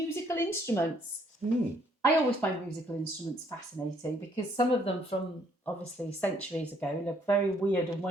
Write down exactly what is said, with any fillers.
musical instruments. Mm. I always find musical instruments fascinating because some of them from obviously centuries ago look very weird and